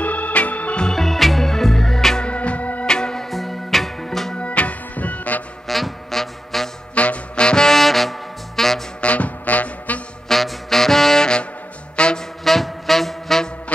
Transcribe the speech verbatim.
(no speech)